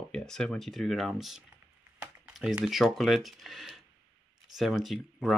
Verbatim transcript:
yeah, seventy-three grams is the chocolate, seventy grams